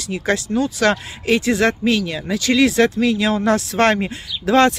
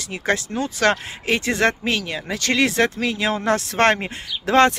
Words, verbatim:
не коснутся эти затмения. Начались затмения у нас с вами двадцать